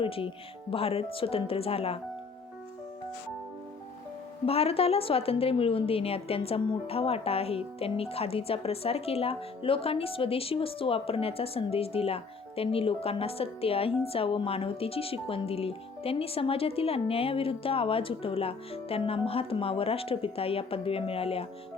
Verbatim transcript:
रोजी भारत स्वतंत्र झाला. भारताला स्वातंत्र्य मिळवून देण्यात त्यांचा मोठा वाटा आहे. त्यांनी खादीचा प्रसार केला, लोकांनी स्वदेशी वस्तू वापरण्याचा संदेश दिला. त्यांनी लोकांना सत्य, अहिंसा व मानवतेची शिकवण दिली. त्यांनी समाजातील अन्यायाविरुद्ध आवाज उठवला. त्यांना महात्मा व राष्ट्रपिता या पदव्या मिळाल्या.